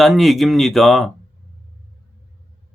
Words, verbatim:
얘기입니다.